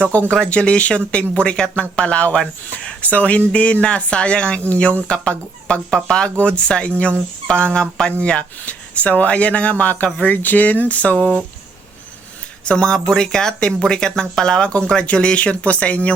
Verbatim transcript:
So congratulations Team Burikat ng Palawan. So hindi na sayang ang inyong kapag, pagpapagod sa inyong pangangampanya. So ayan na nga mga ka-virgin. So So mga Burikat, Team Burikat ng Palawan, congratulations po sa inyong